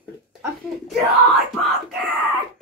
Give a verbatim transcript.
I